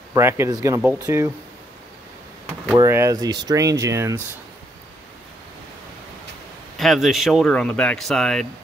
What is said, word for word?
bracket is going to bolt to, whereas the strange ends have this shoulder on the back side